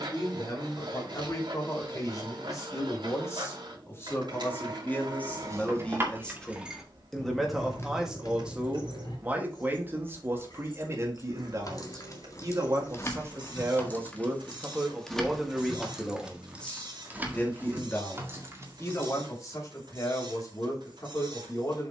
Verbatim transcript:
Between them on every proper occasion is still a voice of surpassing clearness, melody, and strength. In the matter of eyes also, my acquaintance was preeminently endowed. Either one of such a pair was worth a couple of ordinary ocular organs. Evidently endowed. Either one of such a pair was worth a couple of the ordinary